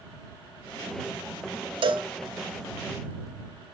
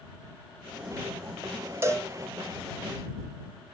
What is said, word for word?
(no speech)